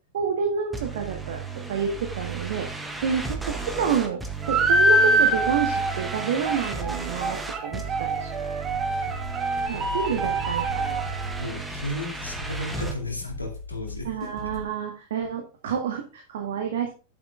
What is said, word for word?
俺なんかがだからとか言ってたので、でもちょっと普段のこんなとこでランチって食べれないんだろうなとか思ってたんですよ。まあプールだったのかな。ああ、かわいらし